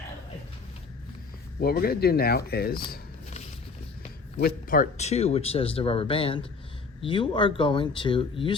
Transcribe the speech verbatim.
What we're going to do now is, with part two, which says the rubber band, you are going to use